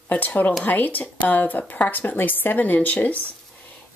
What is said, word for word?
a total height of approximately seven inches,